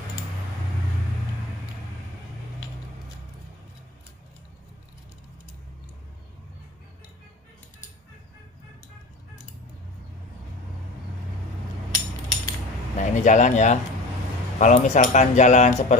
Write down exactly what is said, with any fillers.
Nah, ini jalan ya. Kalau misalkan jalan seperti